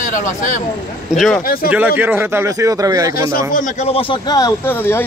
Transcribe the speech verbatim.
Lo hacemos. Yo, eso, yo la quiero restablecida otra vez ahí, comandante. Esa forma que lo va a sacar a ustedes de ahí.